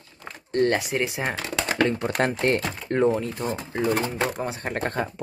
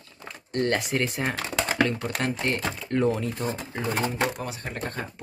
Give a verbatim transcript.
la cereza, lo importante, lo bonito, lo lindo. Vamos a dejar la caja